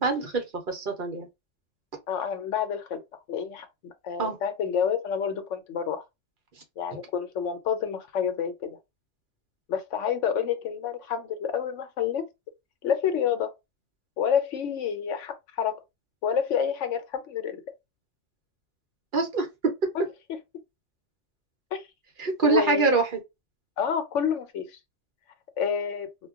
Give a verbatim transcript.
بعد الخلفة خاصة يعني. اه انا من بعد الخلفه، لاني ح- آه، اه. ساعه الجواز انا برضو كنت بروح، يعني كنت منتظمه في حاجه زي كده. بس عايزه اقولك ان أنا الحمد لله اول ما خلفت، لا في رياضه ولا في ح- حركه ولا في اي حاجه، الحمد لله. اصلا كل حاجة و راحت. اه كله مفيش. آه